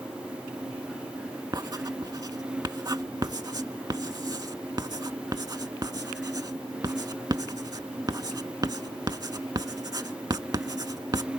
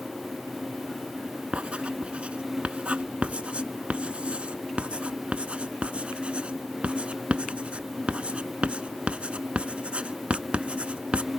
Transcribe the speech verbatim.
(no speech)